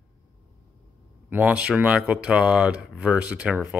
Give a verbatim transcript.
Monster Michael Todd versus Timberfall.